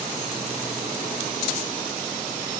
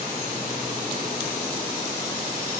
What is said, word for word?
(no speech)